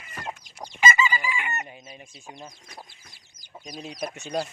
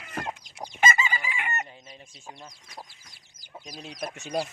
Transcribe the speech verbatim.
Yung ating inahin ay nagsisiw na. Yan, nilipat ko sila.